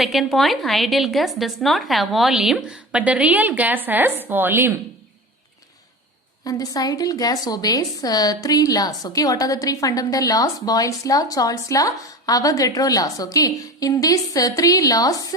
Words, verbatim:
Second point, ideal gas does not have volume, but the real gas has volume. And this ideal gas obeys uh, three laws. Okay, what are the three fundamental laws? Boyle's law, Charles' law, Avogadro laws. Okay, in these uh, three laws,